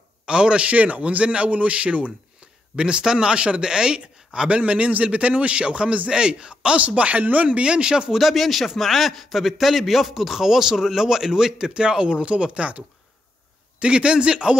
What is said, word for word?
اهو رشينا ونزلنا اول وش لون، بنستنى عشر دقايق عبال ما ننزل بتاني وش او خمس دقايق، اصبح اللون بينشف وده بينشف معاه، فبالتالي بيفقد خواص اللي هو الويت بتاعه او الرطوبه بتاعته. تيجي تنزل هو